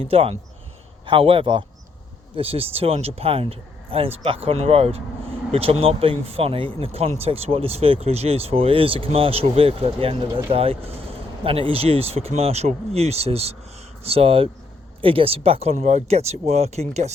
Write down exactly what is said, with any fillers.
done. However, this is two hundred pounds and it's back on the road, which I'm not being funny in the context of what this vehicle is used for. It is a commercial vehicle at the end of the day, and it is used for commercial uses. So it gets it back on the road, gets it working, gets